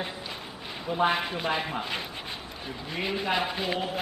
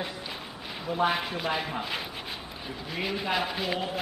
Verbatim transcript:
Relax your leg muscles. You've really got to hold